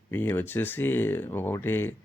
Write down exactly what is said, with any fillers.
ఇవి వచ్చేసి ఒక్కొక్కటి